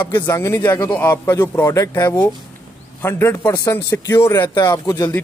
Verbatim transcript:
आपके जंग नहीं जाएगा तो आपका जो प्रोडक्ट है वो हंड्रेड परसेंट सिक्योर रहता है, आपको जल्दी